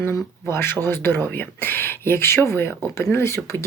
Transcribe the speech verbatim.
вашого здоров'я. Якщо ви опинились у події,